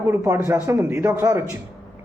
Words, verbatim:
పాఠశాస్త్రం ఉంది, ఇది ఒకసారి వచ్చింది.